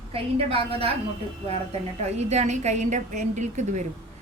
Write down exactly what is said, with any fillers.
കൈയിൻ്റെ ഭാഗം അങ്ങോട്ട് വേറെ തന്നെ കേട്ടോ. ഇതാണ് ഈ കൈയിൻ്റെ എൻഡിലേക്ക് ഇത് വരും.